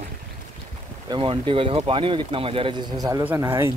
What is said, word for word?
ये मोंटी को देखो पानी में कितना मजा आ रहा है, जैसे सालों से नहाया ही